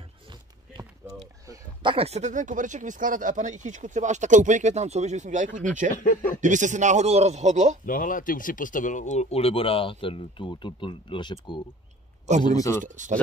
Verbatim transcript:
Takhle, chcete ten kobereček vyskládat, pane Ichíčku, třeba až takhle úplně k Vietnamcovi, že bychom udělali chudníček? Kdybyste se náhodou rozhodlo? No hele, ty už si postavil u, u Libora ten, tu, tu, tu lešetku. A budeme to stavit?